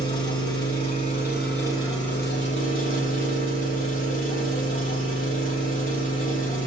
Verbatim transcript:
(no speech)